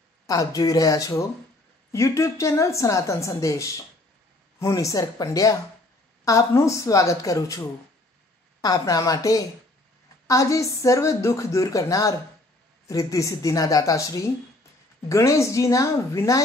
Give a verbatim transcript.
આપ જોઈ રહ્યા છો યુટ્યુબ ચેનલ સનાતન સંદેશ. હું નિસર્ગ પંડ્યા આપનું સ્વાગત કરું છું. આપના માટે આજે સર્વ દુઃખ દૂર કરનાર રિદ્ધિ સિદ્ધિના દાતા શ્રી ગણેશજીના વિનાયક